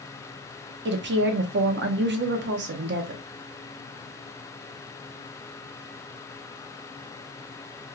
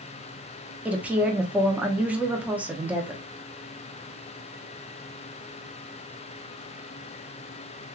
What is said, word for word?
It appeared in a form unusually repulsive and deadly.